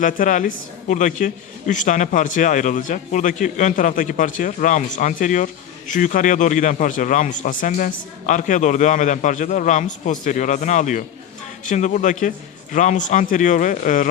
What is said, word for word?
Lateralis buradaki üç tane parçaya ayrılacak. Buradaki ön taraftaki parçaya ramus anterior, şu yukarıya doğru giden parça ramus ascendens, arkaya doğru devam eden parça da ramus posterior adını alıyor. Şimdi buradaki ramus anterior ve e,